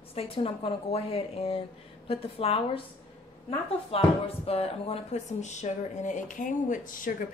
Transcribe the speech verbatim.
Stay tuned. I'm going to go ahead and put the flowers, not the flowers, but I'm going to put some sugar in it. It came with sugar